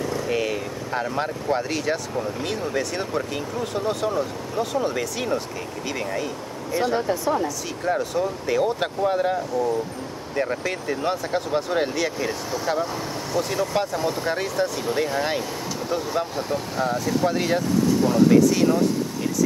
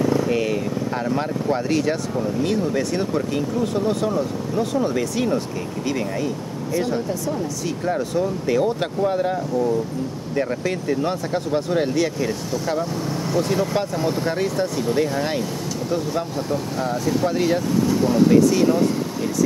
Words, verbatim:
eh, armar cuadrillas con los mismos vecinos, porque incluso no son los, no son los vecinos que, que viven ahí. Son de otras zonas. Sí, claro, son de otra cuadra, o de repente no han sacado su basura el día que les tocaba, o si no pasan motocarristas y lo dejan ahí. Entonces vamos a, a hacer cuadrillas con los vecinos. El